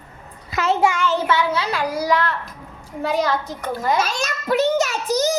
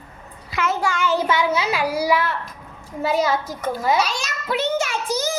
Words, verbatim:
Hi காய், பாருங்க நல்லா இந்த மாதிரி ஆக்கிக்கோங்க. நல்லா புளிஞ்சாச்சு.